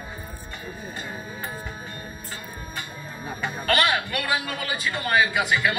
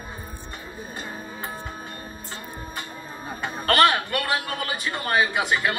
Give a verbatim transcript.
আমার গৌরাঙ্গ বলেছিল মায়ের কাছে, কেন